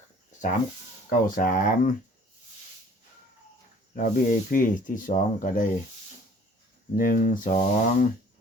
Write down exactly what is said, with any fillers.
สามเก้าสามแล้ว วี ไอ พี ที่สองก็ได้หนึ่งสอง